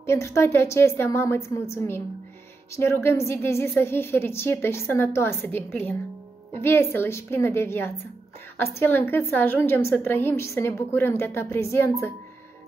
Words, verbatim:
Pentru toate acestea, Mamă, îți mulțumim și ne rugăm zi de zi să fii fericită și sănătoasă din plin, veselă și plină de viață, astfel încât să ajungem să trăim și să ne bucurăm de a Ta prezență